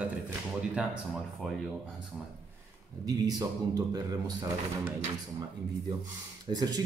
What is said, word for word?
Per comodità, insomma, il foglio insomma, diviso appunto per mostrarvelo meglio insomma, in video. L'esercizio